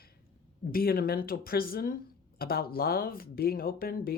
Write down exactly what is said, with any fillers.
be in a mental prison about love, being open, being